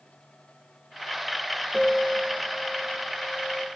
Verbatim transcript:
(no speech)